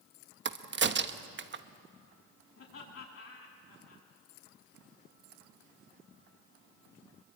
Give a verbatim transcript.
(no speech)